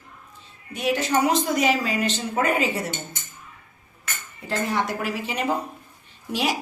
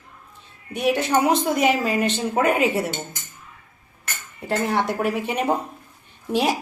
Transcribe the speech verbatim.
দিয়ে এটা সমস্ত দিয়ে আমি ম্যারিনেশন করে রেখে দেবো। এটা আমি হাতে করে মেখে নেব, নিয়ে